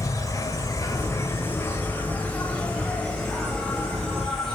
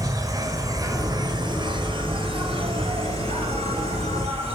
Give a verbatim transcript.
(no speech)